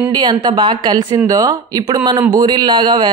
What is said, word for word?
పిండి ఎంత బాగా కలిసిందో ఇప్పుడు మనం బూరెల్లాగా